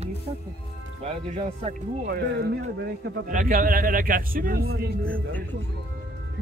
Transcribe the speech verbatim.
Les sacs. Bah, déjà un sac lourd. Elle, elle, elle, elle, elle, elle a qu'à assumer aussi.